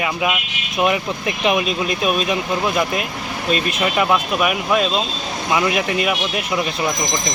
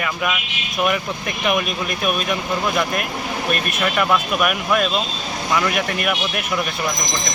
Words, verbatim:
আমরা শহরের প্রত্যেকটা অলিগলিতে অভিযান করব যাতে ওই বিষয়টা বাস্তবায়ন হয় এবং মানুষ যাতে নিরাপদে সড়কে চলাচল করতে পারে।